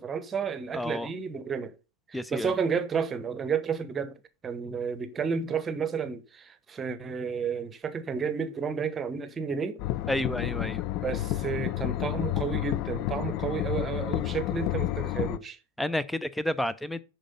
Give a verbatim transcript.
فرنسا الاكله اه دي مجرمه. يا بس هو سيدي. كان جايب ترافل، هو كان جايب ترافل بجد، كان بيتكلم ترافل مثلا في، مش فاكر كان جايب مية جرام باين، كانوا عاملين ألفين جنيه. ايوه ايوه ايوه. بس كان طعمه قوي جدا، طعمه قوي قوي قوي قوي بشكل انت ما تتخيلوش. انا كده كده بعتمد